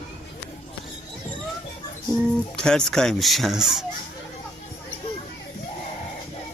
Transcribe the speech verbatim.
Uu, ters kaymış yalnız.